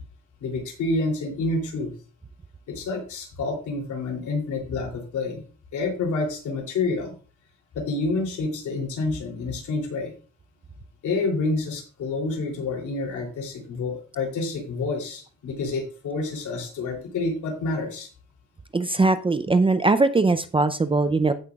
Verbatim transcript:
live experience, and inner truth. It's like sculpting from an infinite block of clay. A I provides the material, but the human shapes the intention in a strange way. A I brings us closer to our inner artistic, vo- artistic voice because it forces us to articulate what matters. Exactly. And when everything is possible, you know,